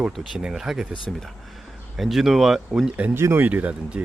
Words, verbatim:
또 진행을 하게 됐습니다. 엔진오일, 엔진오일이라든지